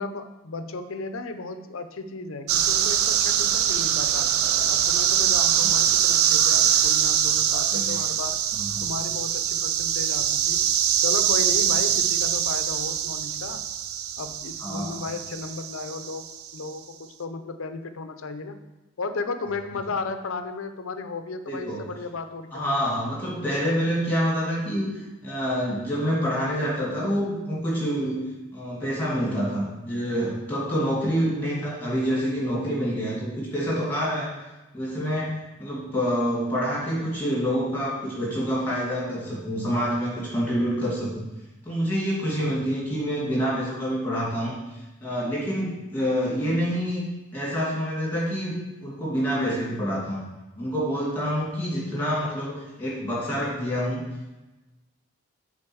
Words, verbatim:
मतलब बच्चों के लिए ना ये बहुत अच्छी चीज़ है क्योंकि उनको इसका अच्छा ट्यूशन मिल नहीं पाता। अब तुम्हें तो मैं जानता हूँ भाई कितने अच्छे थे आप स्कूल में, हम दोनों साथ थे तो हर बार तुम्हारी बहुत अच्छी परसेंटेज आती थी। चलो कोई नहीं भाई, किसी का तो फ़ायदा हो उस नॉलेज का। अब स्कूल में भाई हाँ अच्छे नंबर लाए हो तो लोगों को कुछ तो मतलब बेनिफिट होना चाहिए ना। और देखो तुम्हें मज़ा आ रहा है पढ़ाने में, तुम्हारी हॉबी है तो भाई देखो, इससे बढ़िया बात और क्या है। हाँ मतलब पहले मेरे क्या होता था कि अ, जब मैं पढ़ाने जाता था वो कुछ अ, पैसा मिलता था। जो- तब तो नौकरी नहीं था, अभी जैसे कि नौकरी मिल गया है तो कुछ पैसा तो आ रहा है। वैसे मैं मतलब अ, पढ़ा के कुछ लोगों का, कुछ बच्चों का फायदा कर सकूं, समाज में कुछ कंट्रीब्यूट कर सकूं, तो मुझे ये खुशी मिलती है कि मैं बिना पैसों का भी पढ़ाता हूँ। अ, लेकिन अ, ये नहीं एहसास होने देता कि उनको बिना पैसे के पढ़ाता हूँ। उनको बोलता हूँ कि जितना मतलब एक बक्सा रख दिया हूँ,